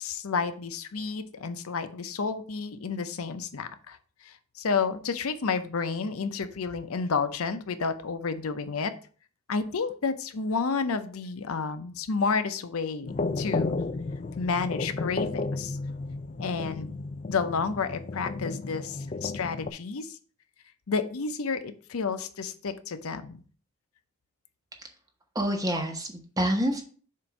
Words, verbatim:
slightly sweet and slightly salty in the same snack. So, to trick my brain into feeling indulgent without overdoing it, I think that's one of the um, smartest way to manage cravings. And the longer I practice these strategies, the easier it feels to stick to them. Oh, yes, balance